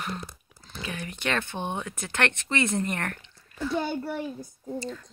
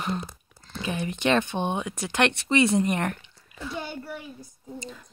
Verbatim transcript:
Gotta be careful. It's a tight squeeze in here. Okay, go to the student.